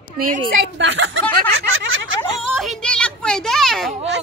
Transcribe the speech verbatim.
Maybe. Excite ba? Oo, hindi lang pwede. Oo.